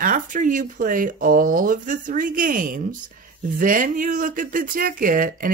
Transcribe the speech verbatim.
after you play all of the three games, then you look at the ticket, and